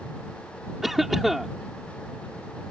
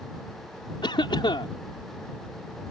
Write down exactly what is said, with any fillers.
(no speech)